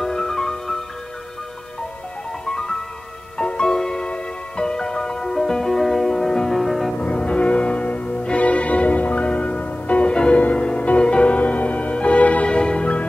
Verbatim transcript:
(no speech)